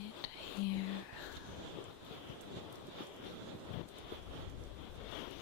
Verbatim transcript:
here.